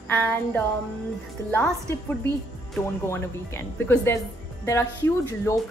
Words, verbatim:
And um, the last tip would be don't go on a weekend, because there's there are huge low